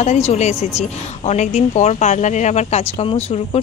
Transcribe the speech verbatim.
তাড়াতাড়ি চলে এসেছি। অনেক দিন পর পার্লারের আবার কাজকর্ম শুরু করছি।